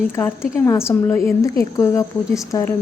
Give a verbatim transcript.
ఈ కార్తీక మాసంలో ఎందుకు ఎక్కువగా పూజిస్తారు?